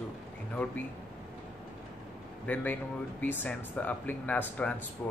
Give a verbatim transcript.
to inode B. Then the inode B sends the uplink N A S transport